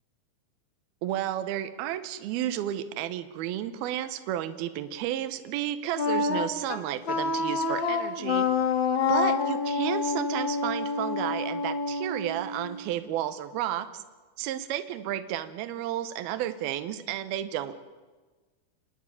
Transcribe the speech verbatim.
Well, there aren't usually any green plants growing deep in caves because there's no sunlight for them to use for energy. But you can sometimes find fungi and bacteria on cave walls or rocks, since they can break down minerals and other things, and they don't